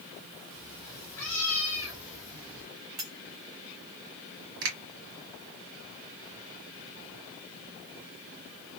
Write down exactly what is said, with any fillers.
(no speech)